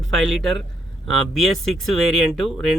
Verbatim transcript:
five litre BS six variant రెండు